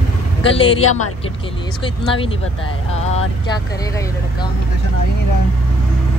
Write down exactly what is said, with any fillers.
Galleria market के लिए। इसको इतना भी नहीं पता है यार, क्या करेगा ये लड़का। आ ही नहीं रहा।